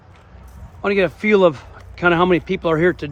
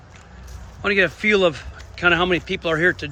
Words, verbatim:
I want to get a feel of kind of how many people are here today.